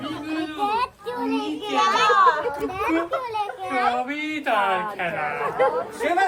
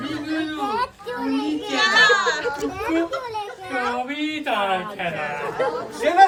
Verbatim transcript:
ছবি তার খেলা।